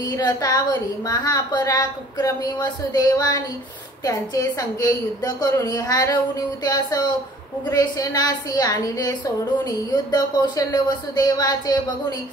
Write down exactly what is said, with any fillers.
वीरतावरी महापराक्रमी वसुदेवानी त्यांचे संगे युद्ध करून हारवून त्यास उग्रसेनासी आणले सोडून युद्ध कौशल्य वसुदेवाचे बघून